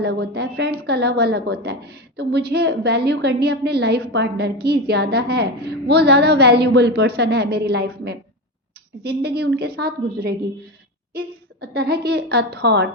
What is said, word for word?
अलग होता है, फ्रेंड्स का लव अलग होता है। तो मुझे वैल्यू करनी अपने लाइफ पार्टनर की ज़्यादा है, वो ज़्यादा वैल्यूबल पर्सन है मेरी लाइफ में, ज़िंदगी उनके साथ गुजरेगी। इस तरह के थॉट